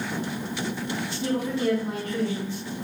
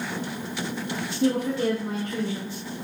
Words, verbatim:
You will forgive my intrusion.